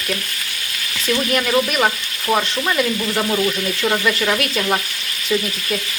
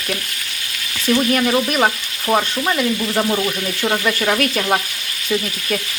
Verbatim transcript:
Сьогодні я не робила фарш, у мене він був заморожений, вчора з вечора витягла, сьогодні тільки